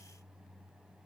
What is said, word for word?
(no speech)